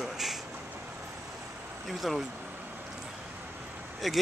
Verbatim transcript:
Eu acho. Então,